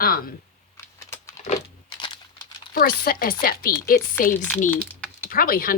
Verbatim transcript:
um, for a set, a set fee, it saves me probably hundreds